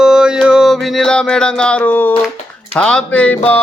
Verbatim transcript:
వినిలా madam గారు happy birthday.